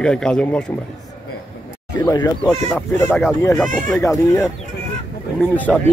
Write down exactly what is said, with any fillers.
Chegar em casa eu mostro mais. Mas já estou aqui na Feira da Galinha, já comprei galinha. O menino sabia.